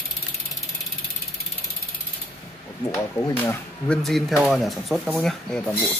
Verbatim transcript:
Một bộ cấu hình nguyên zin theo nhà sản xuất các bác nhé. Đây là toàn bộ